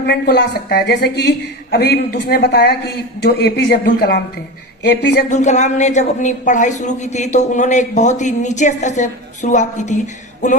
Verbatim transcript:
Development को ला सकता है। जैसे कि अभी उसने बताया कि जो एपीजे अब्दुल कलाम थे, एपीजे अब्दुल कलाम ने जब अपनी पढ़ाई शुरू की थी तो उन्होंने एक बहुत ही नीचे स्तर से शुरुआत की थी।